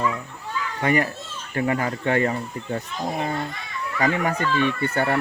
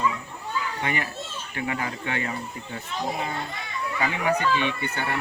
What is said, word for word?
banyak dengan harga yang tiga setengah. Kami masih di kisaran